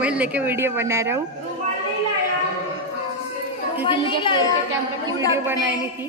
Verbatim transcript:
Mobile लेके video बना रहा हूँ क्योंकि मुझे फोन के कैमरा की वीडियो बनानी थी।